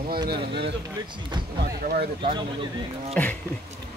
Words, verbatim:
Vamos a venir, vamos a venir.